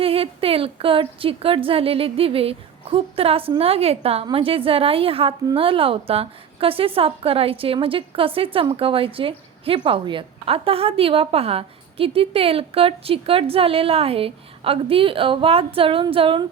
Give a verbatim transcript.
हे तेलकट चिकट झालेले दिवे खूप त्रास न घेता म्हणजे जराही हात न लावता कसे साफ करायचे म्हणजे कसे चमकवायचे हे पाहूयात. आता हा दिवा पहा किती तेलकट चिकट झालेला आहे. अगदी वात जळून जळून